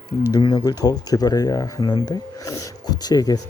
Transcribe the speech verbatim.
능력을 더 개발해야 하는데 코치에게서